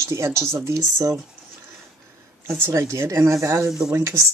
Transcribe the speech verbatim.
the edges of these, so that's what I did. And I've added the Wink of